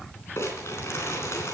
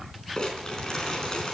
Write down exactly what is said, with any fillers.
(no speech)